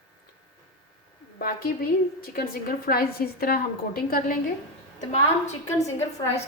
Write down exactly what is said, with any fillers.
बाकी भी chicken single fries इसी तरह हम कोटिंग कर लेंगे। तमाम चिकन सिंगल फ्राइज